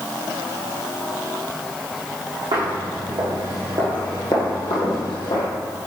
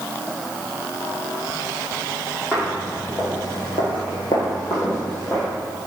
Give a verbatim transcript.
(no speech)